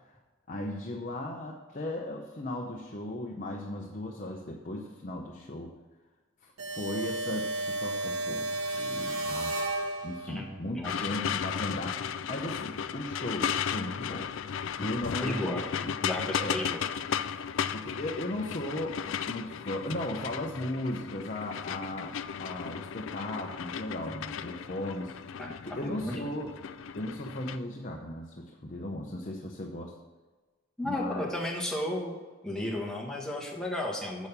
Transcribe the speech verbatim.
Aí de lá até o final do show e mais umas duas horas depois do final do show, foi essa situação toda. Enfim, muito tempo na verdade. Mas assim, o show foi muito bom. Eu não, de boa. Dá pra saber. Eu, eu não sou muito fã. Não, eu falo as músicas, a, a, a, o espetáculo, legal, os telefones. Eu não sou. Eu não sou fã de Lady Gaga, né? Sou tipo Little Monster. Não sei se você gosta. Não, mas... eu também não sou Little, não, mas eu acho legal, assim,